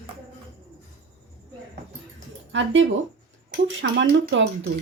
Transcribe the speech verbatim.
আর দেব খুব সামান্য টক দই।